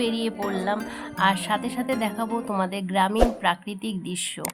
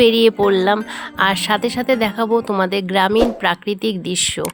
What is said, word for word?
বেরিয়ে পড়লাম আর সাথে সাথে দেখাবো তোমাদের গ্রামীণ প্রাকৃতিক দৃশ্য।